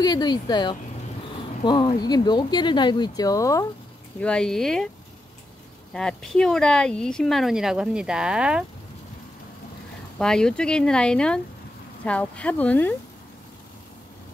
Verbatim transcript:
이쪽에도 있어요. 와, 이게 몇 개를 달고 있죠? 이 아이. 자, 피오라 이십만 원이라고 합니다. 와, 이쪽에 있는 아이는 자, 화분.